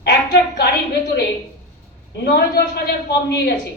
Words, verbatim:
একটা গাড়ির ভেতরে নয় দশ হাজার কম নিয়ে গেছে।